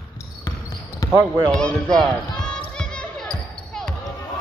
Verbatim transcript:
Hartwell on the drive.